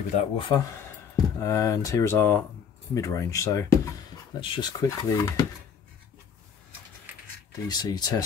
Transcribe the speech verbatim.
with that woofer. And here is our mid-range. So let's just quickly D C test